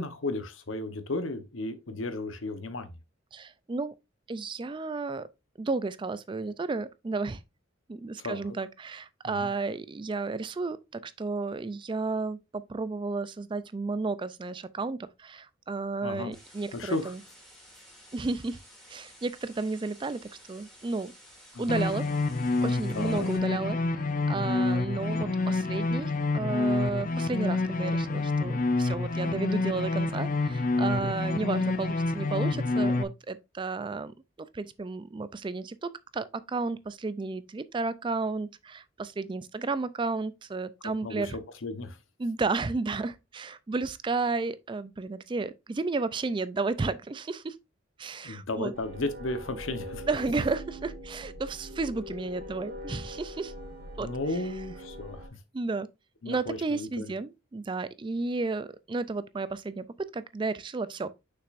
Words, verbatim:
Находишь свою аудиторию и удерживаешь ее внимание? Ну, я долго искала свою аудиторию, давай, скажем Так. так. Мгм. А, я рисую, так что я попробовала создать много, знаешь, аккаунтов. А, Ага. Некоторые Хорошо. там некоторые там не залетали, так что, ну, удаляла, очень много Ага. удаляла. А, но вот последний, а, последний раз, когда я решила, что всё, вот я доведу дело до конца, а, неважно, получится, не получится. Вот это, ну, в принципе, м мой последний "Тикток" акта аккаунт, последний "Твиттер" аккаунт, последний "Инстаграм" аккаунт, э, Как много "Тамблер". всего последних. Да, да, "Блю скай". Э, блин, а где где меня вообще нет? Давай так. Давай Вот. так, где тебя и вообще нет? Ага. Ну, в с "Фейсбуке" меня нет, давай. Вот. Ну, всё. Да. Не Ну, а так я охвачена есть аудиторией. везде. Да, и, ну, это вот моя последняя попытка, когда я решила: "Всё".